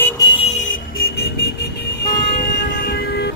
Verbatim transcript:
(no speech)